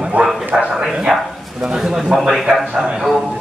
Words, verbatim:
buat kita seringnya memberikan satu